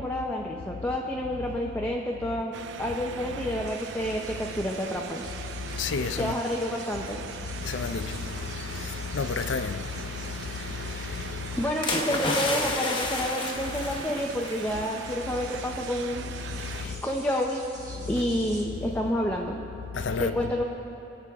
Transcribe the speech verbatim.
Dan risa. Todas tienen un drama diferente, todas algo diferente y de verdad que te, te capturan, te atrapan. Sí, eso. Te vas a reír bastante. Eso me han dicho. No, pero está bien. Bueno, chicos, yo te dejo para empezar a ver entonces la serie porque ya quiero saber qué pasa con, con Joey y estamos hablando. Hasta luego. Te cuento lo